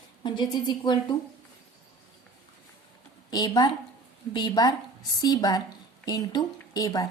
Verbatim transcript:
म्हणजेच is equal to A bar B bar C bar into A bar.